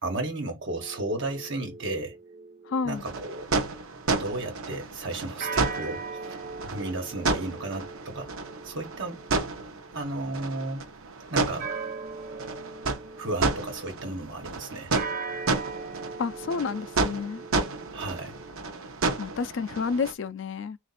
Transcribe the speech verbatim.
あまりにもこう壮大すぎて、なはい。んかこう、どうやって最初のステップを踏み出すのがいいのかなとか、そういったあの、なんか不安とかそういったものもありますね。あ、そうなんですね。はい。ま、確かに不安ですよね。